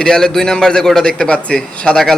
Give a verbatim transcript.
সিরিয়ালের দুই নাম্বার যে গরুটা দেখতে পাচ্ছি সাদা কালার